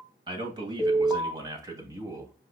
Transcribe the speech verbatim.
I don't believe it was anyone after the mule.